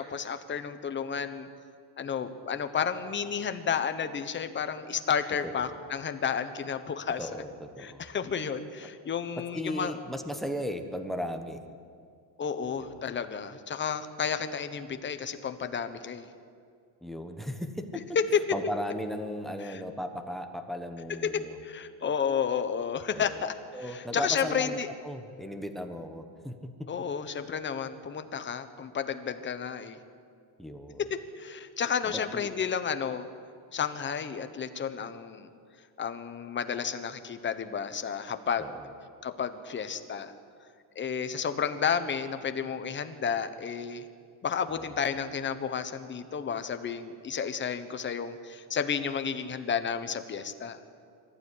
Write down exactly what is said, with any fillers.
Tapos after nung tulungan, ano ano parang mini handaan na din siya, eh, parang starter pack ng handaan kinabukasan. Totoo, totoo. Alam mo yun? Yung Pati yung mga mas masaya, eh, 'pag marami. Oo, talaga. Tsaka kaya kita inimbita, eh, kasi pampadami ka, eh. Yun. Pamparami ng ano 'no, papaka papalamunin 'no. Oo, oo. Oo, Tsaka siyempre nagpapasalamat hindi ako inimbita mo ako. oo, siyempre naman pumunta ka, pampadagdag ka nga, eh. Yun. Tsaka ano, siyempre Pati hindi lang ano, shanghai at lechon ang ang madalas na nakikita 'di ba, sa hapag kapag fiesta. Eh, sa sobrang dami na puwede mong ihanda, eh, baka abutin tayo ng kinabukasan dito. Baka sabihing isa-isahin ko sa yung sabihin yung magiging handa namin sa piyesta.